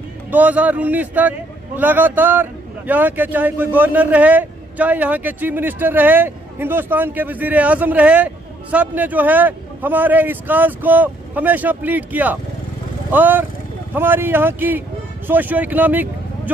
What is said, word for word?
दो हज़ार उन्नीस तक लगातार यहाँ के चाहे कोई गवर्नर रहे, चाहे यहाँ के चीफ मिनिस्टर रहे, हिंदुस्तान के वजीर आजम रहे, सब ने जो है हमारे इस काज को हमेशा प्लीड किया और हमारी यहाँ की सोशियो इकोनॉमिक